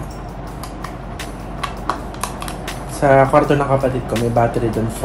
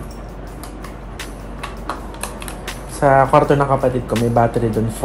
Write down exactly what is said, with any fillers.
Sa kwarto ng kapatid ko, may battery dun